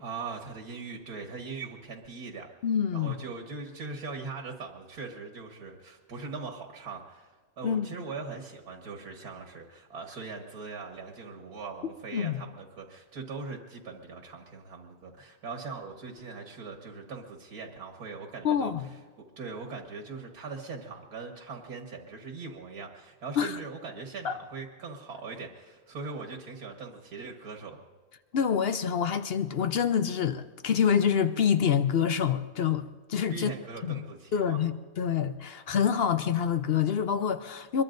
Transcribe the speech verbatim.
啊，他的音域，对，他音域会偏低一点儿，然后嗯就就就是要压着嗓子，确实就是不是那么好唱。呃，我其实嗯我也很喜欢，就是像是呃孙燕姿呀、梁静茹啊、王菲呀他嗯们的歌，就都是基本比较常听他们的歌。然后像我最近还去了就是邓紫棋演唱会，我感觉都，哦，我对我感觉就是她的现场跟唱片简直是一模一样，然后甚至我感觉现场会更好一点，所以我就挺喜欢邓紫棋这个歌手的。对，我也喜欢，我还挺，我真的就是 K T V 就是必点歌手，就就是必真点歌手邓紫棋对吗？对，很好听他的歌，就是包括因为